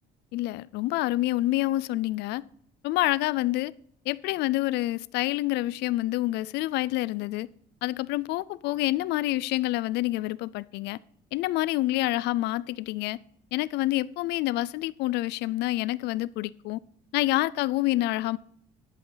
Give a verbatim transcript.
இல்ல. ரொம்ப அருமையா, உண்மையாவும் சொன்னீங்க. ரொம்ப அழகா வந்து எப்படி வந்து ஒரு ஸ்டைலுங்கிற விஷயம் வந்து உங்க சிறு வயதில இருந்தது. அதுக்கப்புறம் போக, போக என்ன மாரி விஷயங்கள வந்து நீங்க விருப்பப்பட்டீங்க? என்ன மாரி உங்களையே அழகா மாத்திக்கிட்டீங்க? எனக்கு வந்து எப்பவுமே இந்த வசதி போன்ற விஷயம் தான் எனக்கு வந்து பிடிக்கும். நான் யாருக்காகவும் என்ன அழகா